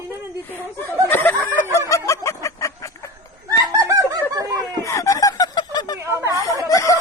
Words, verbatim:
Sino nandito ko sa tabi ko eh. May amas talaga.